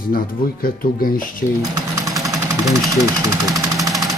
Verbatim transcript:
Na dwójkę tu gęściej, gęściejszy.